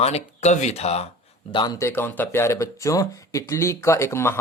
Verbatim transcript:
महान कवि था। दांते कौन था प्यारे बच्चों? इटली का एक महान